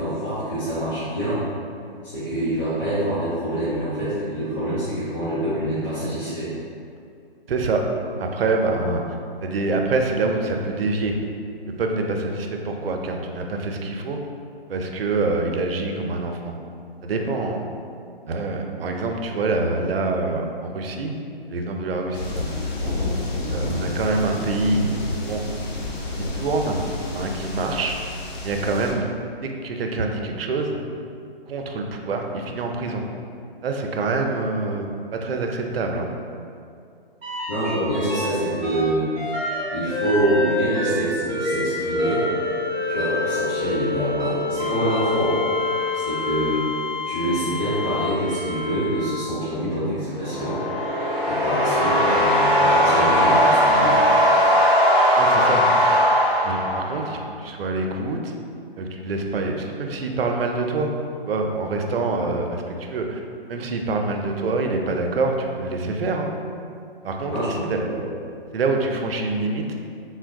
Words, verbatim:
voir que ça marche bien, c'est qu'il va pas y avoir de problème. Mais en fait, le problème, c'est que quand le peuple n'est pas satisfait, C'est ça. Après, ben, t'as des- après c'est là où ça peut dévier. Le peuple n'est pas satisfait. Pourquoi? Car tu n'as pas fait ce qu'il faut, parce que euh, il agit comme un enfant. Ça dépend, hein. Euh, par exemple, tu vois, là, là, euh, en Russie, l'exemple de la Russie, euh, on a quand même un pays bon, qui tourne, hein, qui marche. Il y a quand même, dès que quelqu'un dit quelque chose contre le pouvoir, il finit en prison. Ça, c'est quand même euh, pas très acceptable, hein. non, je vois bien, c'est ça, c'est que il faut bien s'ex- s'exprimer, tu vois, pour sortir les blabla. C'est comme un enfant, c'est que tu le laisses bien parler de ce qu'il veut, de se sentir libre d'expression, et par la suite, euh, ça va être expliqué. Ouais, c'est ça. Mais par contre, il faut que tu sois à l'écoute, euh, que tu ne te laisses pas. Parce que même s'il parle mal de toi, tu vois, en restant euh, respectueux, même s'il parle mal de toi, il n'est pas d'accord, tu peux le laisser faire, hein. Par contre, Non, c'est là, je- c'est là où tu franchis une limite,